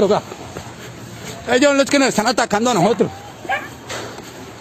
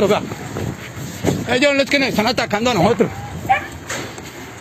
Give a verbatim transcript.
Ellos los que nos están atacando a nosotros.